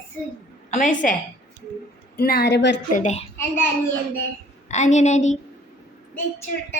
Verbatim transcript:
അമേസേ ഇന്ന് ആരെ ബർത്ത്ഡേ? അനിയനാരി